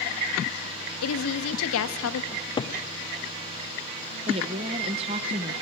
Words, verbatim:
It is easy to guess how the... Wait, we ran and talked to her.